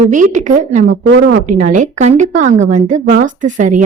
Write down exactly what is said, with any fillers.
வீட்டுக்கு நம்ம போறோம் அப்படின்னாலே கண்டிப்பா அங்க வந்து வாஸ்து சரியா